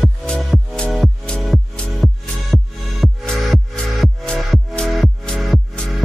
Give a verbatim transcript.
(no speech)